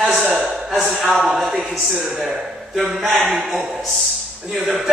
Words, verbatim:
has a has an album that they consider their their magnum opus. You know, their